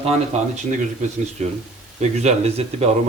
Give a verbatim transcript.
Tane tane içinde gözükmesini istiyorum. Ve güzel, lezzetli bir aroma